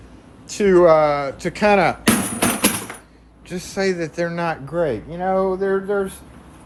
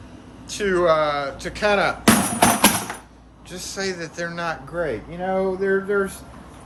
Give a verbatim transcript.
to uh, to kind of just say that they're not great. You know, there there's